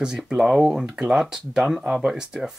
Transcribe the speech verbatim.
sich blau und glatt, dann aber ist er